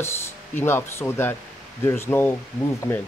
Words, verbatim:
just enough so that there's no movement.